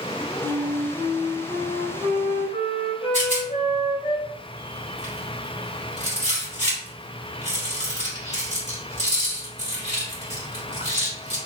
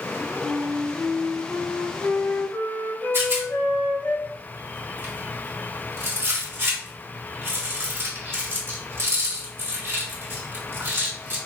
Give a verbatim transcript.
(no speech)